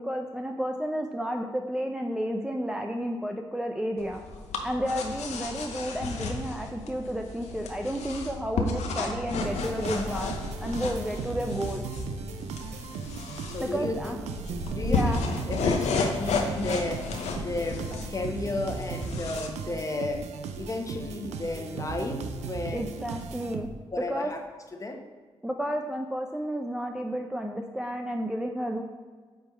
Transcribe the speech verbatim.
Because when a person is not disciplined and lazy and lagging in particular area, and they are being very rude and giving an attitude to the teacher, I don't think so how would they study and get to a good mark and they will get to their goal. So because uh, yeah, their, their career and uh, their eventually their life, where exactly whatever because, happens to them. Because one person is not able to understand and giving a